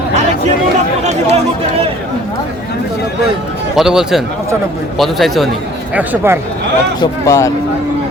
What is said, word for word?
কত বলছেন? কত চাইছে উনি? একশো পার। একশো পার।